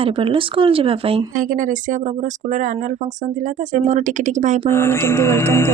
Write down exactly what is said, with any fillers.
ବାହାରି ପଡ଼ିଲୁ ସ୍କୁଲ ଯିବା ପାଇଁ କାହିଁକିନା ରେସିଆ ପ୍ରଭୁର ସ୍କୁଲରେ ଆନୁଆଲ ଫଙ୍କସନ୍ ଥିଲା ତ ସେ ମୋର ଟିକେ ଟିକେ ଭାଇ ଭଉଣୀ ମାନେ କେମିତି ୱେଲକମ୍